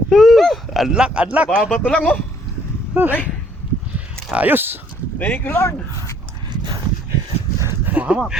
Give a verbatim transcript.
Unlock, unlock. Babato lang oh. Ay. Ayos. Thank you Lord. Oh, hawak.